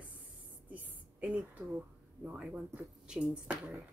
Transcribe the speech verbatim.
this I need to no I want to change the word.